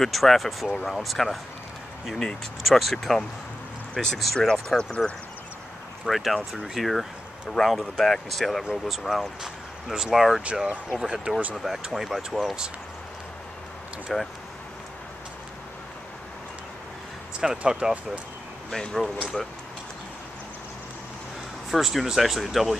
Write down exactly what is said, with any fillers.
good traffic flow around. It's kind of unique. The trucks could come basically straight off Carpenter, right down through here, around to the back. You can see how that road goes around. And there's large uh, overhead doors in the back, twenty by twelves. Okay. It's kind of tucked off the main road a little bit. First unit is actually a double